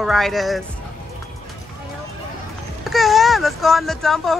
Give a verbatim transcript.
riders. Look at him. Let's go on the Dumbo